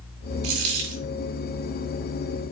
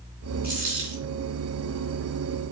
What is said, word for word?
(no speech)